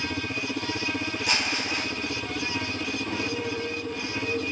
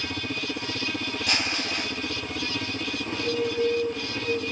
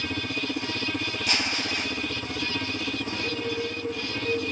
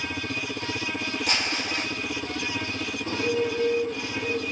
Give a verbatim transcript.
(no speech)